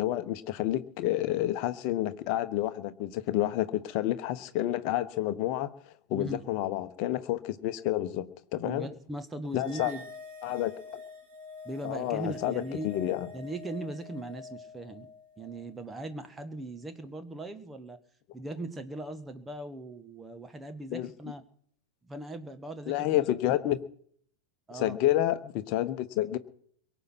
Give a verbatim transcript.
هو مش تخلّيك آآ حاسس إنك قاعد لوحدك بتذاكر لوحدك، بتخلّيك حاسس كإنك قاعد في مجموعة إمم. وبتذاكروا مع بعض، كإنك في work space كده بالضبط، أنت فاهم؟ فيديوهات اسمها study دي with me بيب هتساعدك بيبقى بقى آه، كأني ب هتساعدك يعني كتير إيه يعني. يعني إيه كأني باذاكر مع ناس مش فاهم، يعني بابقى قاعد مع حد بيذاكر برضه live والّا فيديوهات متسجلة قصدك بقى وواحد قاعد بيذاكر بالض فأنا فأنا قاعد ب باقعد أذاكر لأ، في هي نفس فيديوهات آه. متسجلة فيديوهات متسجلة